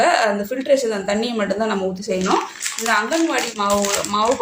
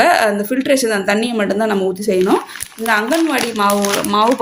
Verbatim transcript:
அந்த ஃபில்ட்ரேஷன் அந்த தண்ணியை மட்டும்தான் நம்ம ஊற்றி செய்யணும். இந்த அங்கன்வாடி மாவு மாவு